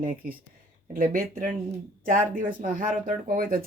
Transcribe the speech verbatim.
નાખીશ એટલે બે ત્રણ ચાર દિવસમાં સારો તડકો હોય તો